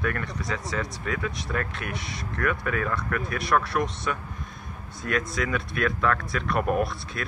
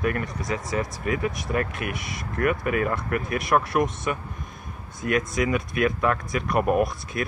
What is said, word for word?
Eigentlich bis jetzt sehr zufrieden. Die Strecke ist gut, wir haben recht gut Hirsche geschossen. Sie sind jetzt in vier Tagen ca. achtzig Hirsche